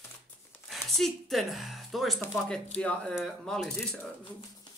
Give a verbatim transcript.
Sitten toista pakettia. Mä olin siis